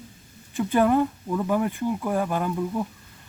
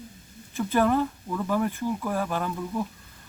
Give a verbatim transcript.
춥지 않아? 오늘 밤에 추울 거야, 바람 불고.